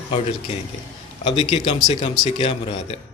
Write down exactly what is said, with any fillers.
Order करेंगे। अब देखिए कम से कम से क्या मुराद है।